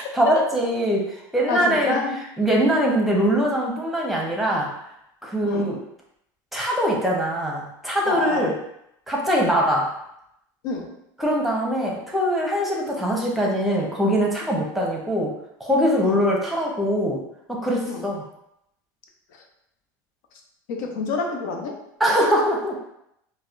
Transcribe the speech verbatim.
가봤지. 아, 옛날에, 진짜? 옛날에 근데 롤러장뿐만이 아니라 응, 그 차도 있잖아. 어, 어. 차도를 갑자기 막아. 응. 그런 다음에 토요일 한 시부터 다섯 시까지는 거기는 차가 못 다니고 거기서 롤러를 타라고 막 응. 그랬어. 되게 건전하게 놀았네?